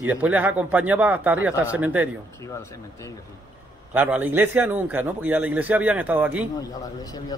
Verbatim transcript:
Y después les acompañaba hasta arriba, hasta, hasta el cementerio. Sí, iba al cementerio, sí. Claro, a la iglesia nunca, ¿no? Porque ya la iglesia habían estado aquí. No, ya la iglesia había